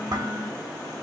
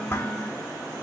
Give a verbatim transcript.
(no speech)